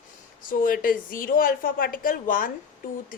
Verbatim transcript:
So it is zero alpha particle, one, two, three.